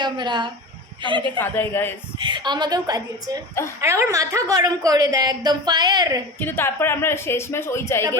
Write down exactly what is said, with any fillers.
আমরা আমাকে কাঁদায় গাইস, আমাকেও কাঁদিয়েছে আর আমার মাথা গরম করে দেয় একদম ফায়ার। কিন্তু তারপর আমরা শেষমেশ ওই জায়গায়